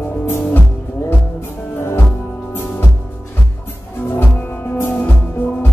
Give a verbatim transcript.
(no speech)